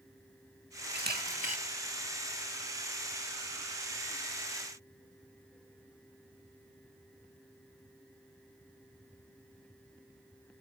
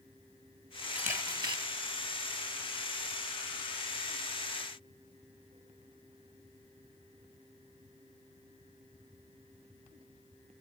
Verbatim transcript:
(no speech)